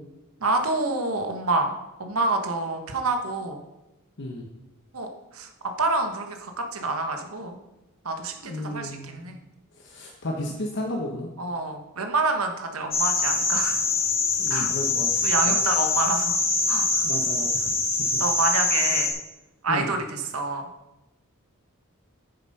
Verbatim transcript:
나도 엄마. 엄마가 더 편하고, 음, 뭐, 아빠랑은 그렇게 가깝지가 않아가지고, 나도 쉽게 대답할 수 음, 있기는 해. 다 비슷비슷한가 보구나. 어, 웬만하면 다들 엄마지 않을까? 음, 그럴 것 같아. 또 양육자가 엄마라서. 맞아, 맞아. 너 만약에 음, 아이돌이 됐어.